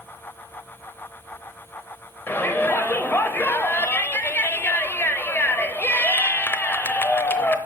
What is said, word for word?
(no speech)